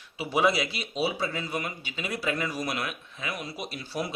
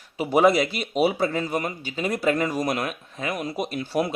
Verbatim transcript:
तो बोला गया कि ऑल प्रेग्नेंट वुमेन, जितने भी प्रेग्नेंट वुमेन हैं उनको इन्फॉर्म